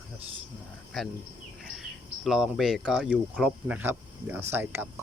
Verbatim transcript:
แผ่นรองเบรกก็อยู่ครบนะครับเดี๋ยวใส่กลับ